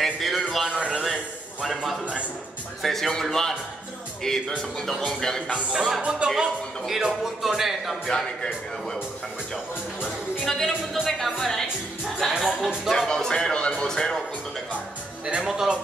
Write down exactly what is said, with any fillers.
Estilo urbano al revés. ¿Cuál es más? Sesión urbana. Y todo eso punto com que están con Kilo punto net también. Ya ni que, que de huevo, sancochado. Y no tiene puntos de cámara, ¿eh? Tenemos puntos. De vocero, de vocero, puntos de cámara. Tenemos todos los